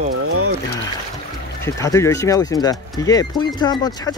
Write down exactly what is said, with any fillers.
어, 야, 다들 열심히 하고 있습니다. 이게 포인트 한번 찾아